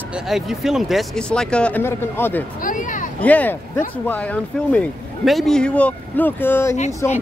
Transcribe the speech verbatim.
Uh, if you film this, it's like an American audience. Oh yeah. Yeah, that's why I'm filming. Maybe he will look. Uh, he's on.